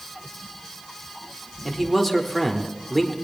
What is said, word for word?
And he was her friend, linked